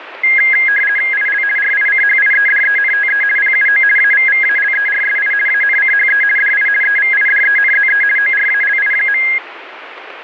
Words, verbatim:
(no speech)